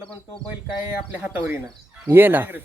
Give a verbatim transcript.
पण तो बैल काय आपल्या हातावर येणार ये ना